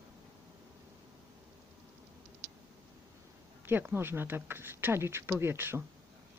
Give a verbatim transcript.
Jak można tak czalić w powietrzu?